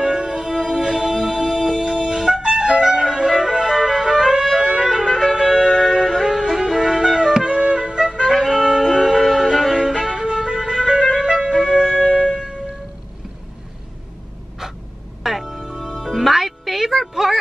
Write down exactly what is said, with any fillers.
My favorite part